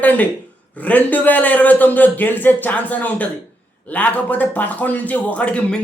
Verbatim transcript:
పెట్టండి, రెండు వేల ఇరవై తొమ్మిదిలో గెలిచే ఛాన్స్ అయినా ఉంటుంది. లేకపోతే పదకొండు నుంచి ఒకటికి